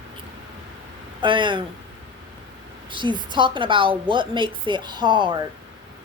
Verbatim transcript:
and she's talking about what makes it hard